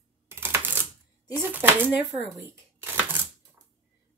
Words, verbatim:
These have been in there for a week.